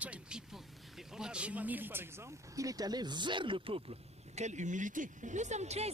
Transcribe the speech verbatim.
to the people, but humility. Il est allé vers le peuple. Quelle humilité. Nous sommes très